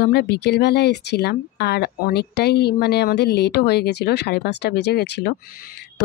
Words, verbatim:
আমরা বিকেলবেলা এসেছিলাম আর অনেকটাই মানে আমাদের লেটও হয়ে গেছিলো, সাড়ে পাঁচটা বেজে গেছিলো। তো